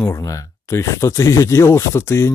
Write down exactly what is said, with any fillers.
нужно. То есть, что ты ее делал, что ты ее